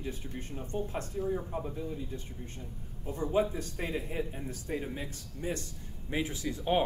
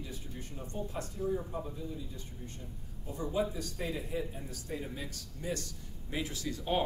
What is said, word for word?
distribution, a full posterior probability distribution over what this theta hit and this theta mix miss matrices are.